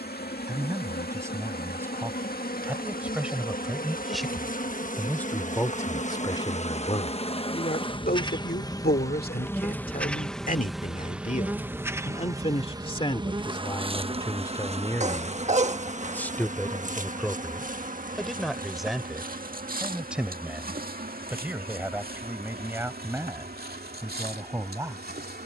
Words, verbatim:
I remember this now is called Happy Expression of a Frightened Chicken. The most revolting expression in the world. You are both of you bores and can't tell me anything ideal. An unfinished sandwich is lying on the tombstone near me. Stupid and inappropriate. I did not resent it. I am a timid man. But here they have actually made me out mad, since you are the whole lot.